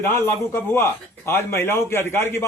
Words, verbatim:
संविधान लागू कब हुआ? आज महिलाओं के अधिकार की बात